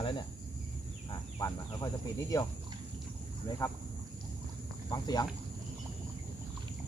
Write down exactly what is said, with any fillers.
แล้วเนี่ยอ่ะปั่นมาค่อยๆสปีดนิดเดียวเลยครับฟังเสียง